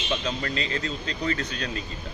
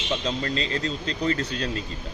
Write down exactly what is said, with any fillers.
Government ने ਇਹਦੇ ਉੱਤੇ ਕੋਈ डिसीजन नहीं किया।